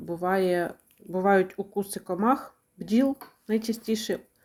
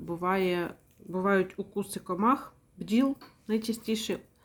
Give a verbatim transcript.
буває, бувають укуси комах, бджіл найчастіше.